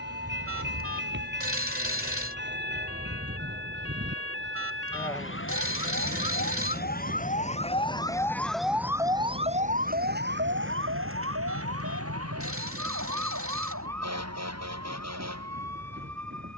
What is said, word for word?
Ah,